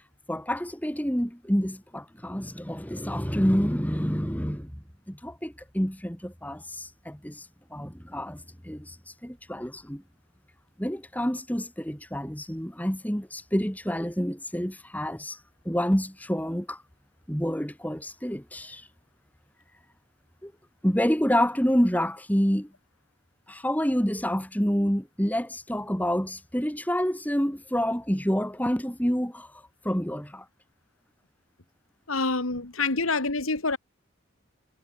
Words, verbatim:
for participating in, in this podcast of this afternoon. The topic in front of us at this podcast is spiritualism. When it comes to spiritualism, I think spiritualism itself has one strong word called spirit. Very good afternoon, Rakhi. How are you this afternoon? Let's talk about spiritualism from your point of view, from your heart. Um, thank you, Ragini ji, for